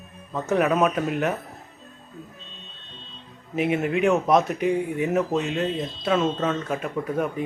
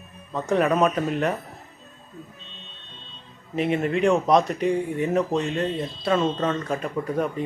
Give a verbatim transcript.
மக்கள் நடமாட்டம் இல்லை. நீங்கள் இந்த வீடியோவை பார்த்துட்டு இது என்ன கோயில், எத்தனை நூற்றாண்டில் கட்டப்பட்டது அப்படி